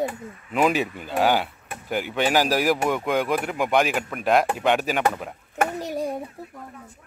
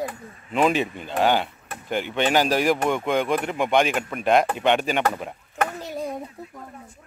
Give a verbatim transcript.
நோண்டி எடுப்பீங்களா? சரி, இப்போ என்ன இந்த இதை கோத்துட்டு இப்போ பாதியை கட் பண்ணிட்டேன். இப்போ அடுத்து என்ன பண்ண போகிறேன்?